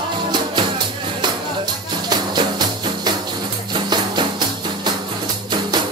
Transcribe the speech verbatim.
(no speech)